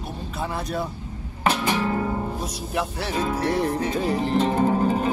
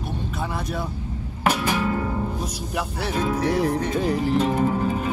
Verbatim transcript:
Como un canalla, con su quehacer entero.